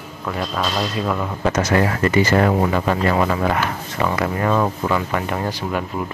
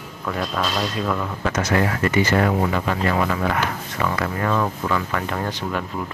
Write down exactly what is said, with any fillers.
kelihatan alay sih kalau kata saya, jadi saya menggunakan yang warna merah. Selang remnya ukuran panjangnya sembilan puluh dua